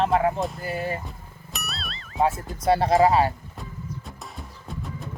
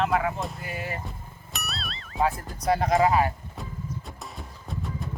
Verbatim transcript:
Maramot eh, kasi dun sa nakaraan